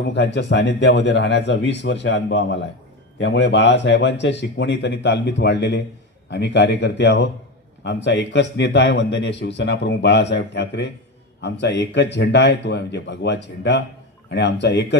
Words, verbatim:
प्रमुखांच्या सानिध्यामध्ये राहण्याचा वीस वर्ष अनुभव आम्हाला आहे। त्यामुळे बाळासाहेबांच्या शिकवणीत आणि तालमीत वाढलेले आम्ही कार्यकर्ते आहोत। आमचा एकच नेता आहे वंदनीय शिवसेना प्रमुख बाळासाहेब ठाकरे। आमचा एकच झेंडा आहे तो म्हणजे भगवा झेंडा आणि आमचा एकच